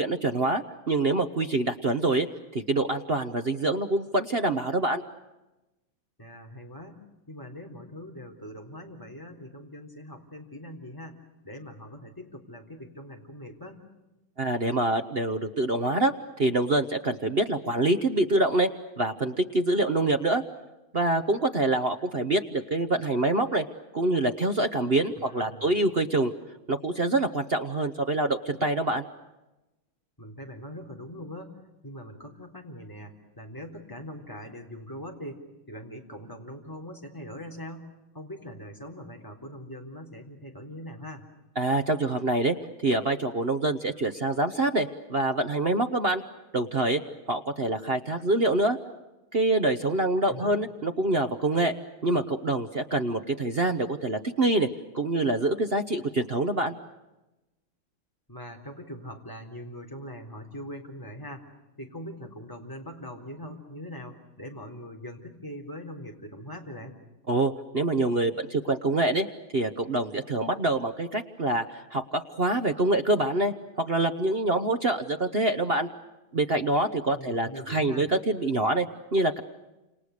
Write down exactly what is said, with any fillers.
Hiện nó chuẩn hóa, nhưng nếu mà quy trình đạt chuẩn rồi ấy, thì cái độ an toàn và dinh dưỡng nó cũng vẫn sẽ đảm bảo đó bạn. Chà, hay quá. Nhưng mà nếu mọi thứ đều tự động hóa như vậy á, thì nông dân sẽ học thêm kỹ năng gì ha? Để mà họ có thể tiếp tục làm cái việc trong ngành công nghiệp á. À, để mà đều được tự động hóa đó thì nông dân sẽ cần phải biết là quản lý thiết bị tự động này và phân tích cái dữ liệu nông nghiệp nữa. Và cũng có thể là họ cũng phải biết được cái vận hành máy móc này cũng như là theo dõi cảm biến hoặc là tối ưu cây trồng, nó cũng sẽ rất là quan trọng hơn so với lao động chân tay đó bạn. Mình thấy bạn nói rất là đúng luôn á. Nhưng mà mình có thắc mắc này nè, là nếu tất cả nông trại đều dùng robot đi, thì bạn nghĩ cộng đồng nông thôn nó sẽ thay đổi ra sao? Không biết là đời sống và vai trò của nông dân nó sẽ thay đổi như thế nào ha? À, trong trường hợp này đấy thì ở vai trò của nông dân sẽ chuyển sang giám sát này và vận hành máy móc đó bạn. Đồng thời ấy, họ có thể là khai thác dữ liệu nữa. Cái đời sống năng động hơn ấy, nó cũng nhờ vào công nghệ, nhưng mà cộng đồng sẽ cần một cái thời gian để có thể là thích nghi này cũng như là giữ cái giá trị của truyền thống đó bạn. Mà trong cái trường hợp là nhiều người trong làng họ chưa quen công nghệ ha, thì không biết là cộng đồng nên bắt đầu như thế như thế nào để mọi người dần thích nghi với nông nghiệp tự động hóa vậy bạn? Ồ, nếu mà nhiều người vẫn chưa quen công nghệ đấy thì à, cộng đồng sẽ thường bắt đầu bằng cái cách là học các khóa về công nghệ cơ bản này hoặc là lập những cái nhóm hỗ trợ giữa các thế hệ đó bạn. Bên cạnh đó thì có thể là Cũng thực hay hành ha. với các thiết bị nhỏ này như là